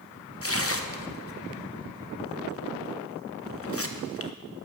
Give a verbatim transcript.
(no speech)